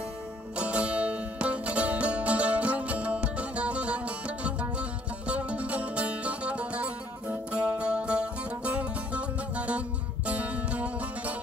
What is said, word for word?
(no speech)